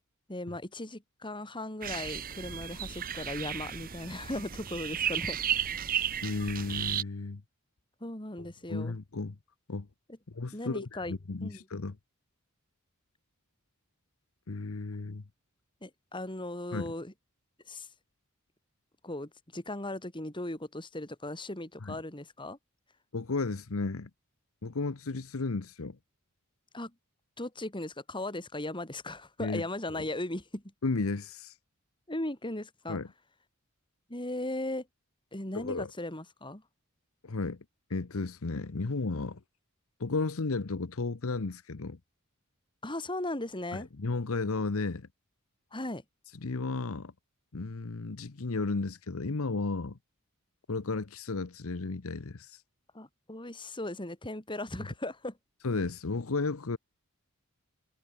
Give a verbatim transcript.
で、まあ、いちじかんはんぐらい車で走ったら山みたいなところですかね。へえ。そうなんですよ。なんか、あ、オえ、ーストラ何かい、リアのうん。右下だ。へえ。え、あはい。のーすこう、時間があるときにどういうことしてるとか、趣味とはい。かあるんですか？僕はですね、僕も釣りするんですよ。あ、どっち行くんですか？川ですか？山ですか？あ、えーっと、山じゃないや、海。海です。海行くんですか？はい。えー、え、だから、何が釣れますか？はい。えーっとですね、日本は、僕の住んでるとこ東北なんですけど、あ、そうなんですはい。ね。日本海側で、はい。釣りは、うーん、時期によるんですけど、今は、これからキスが釣れるみたいです。あ、美味しそうですね。天ぷらとか。そうです。僕はよく